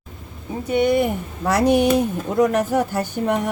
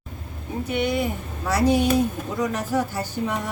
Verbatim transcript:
이제 많이 우러나서 다시마